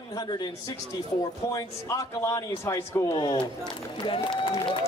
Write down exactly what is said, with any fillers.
one hundred sixty-four points, Acalanes High School.